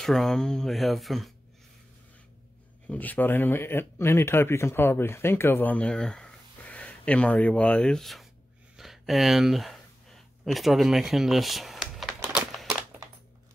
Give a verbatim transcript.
from. They have um, just about any, any type you can probably think of on there, M R E wise. And they started making this